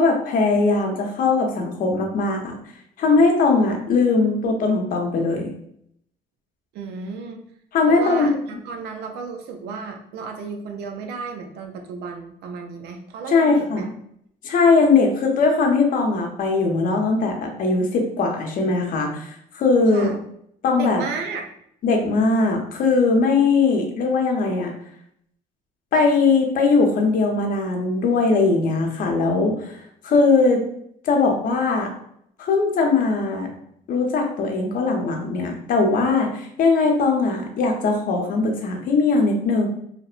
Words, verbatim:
แบบพยายามจะเข้ากับสังคมมากๆอะทำให้ตองอะลืมตัวตนของตองไปเลยอืมเพทำให้ราะว่าตองณตอนนั้นเราก็รู้สึกว่าเราอาจจะอยู่คนเดียวไม่ได้เหมือนตอนปัจจุบันประมาณนี้ไหมเพราะเราใช่ค่ะยังเด็กไหมใช่ยังเด็กคือด้วยความที่ตองอะไปอยู่เมืองนอกตั้งแต่แบบอายุสิบกว่าใช่ไหมคะคือค่ะต้องแบบเด็กมากเด็กมากคือไม่เรียกว่ายังไงอะ ไปไปอยู่คนเดียวมานานด้วยอะไรอย่างเงี้ยค่ะแล้วคือจะบอกว่าเพิ่งจะมารู้จักตัวเองก็หลังๆเนี่ยแต่ว่ายังไงตองอ่ะอยากจะขอคำปรึกษาพี่เมียนิดนึง